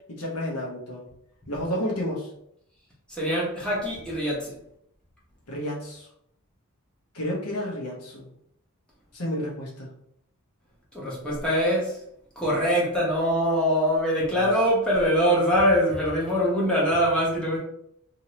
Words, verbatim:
y chakras de Naruto. Los dos últimos serían Haki y Ryatsu. Ryatsu. Creo que era Ryatsu. Esa es mi respuesta. Tu respuesta es correcta, no. Me declaro perdedor, ¿sabes? Perdí por una, nada más que no.